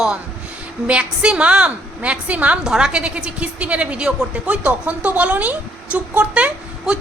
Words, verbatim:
Maximum maximum ধরাকে দেখেছি খিস্তি মেরে ভিডিও করতে। কই তখন তো বলনি চুপ করতে?